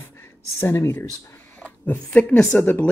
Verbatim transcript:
centimeters. The thickness of the blade